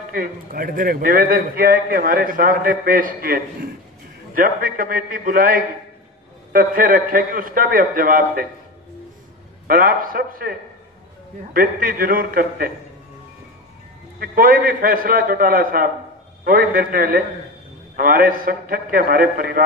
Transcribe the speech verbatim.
निवेदन किया है कि हमारे सामने पेश किए। जब भी कमेटी बुलाएगी, तथ्य रखेगी, उसका भी हम जवाब दें। और आप सबसे विनती जरूर करते हैं कि कोई भी फैसला चौटाला साहब कोई निर्णय ले, हमारे संगठन के हमारे परिवार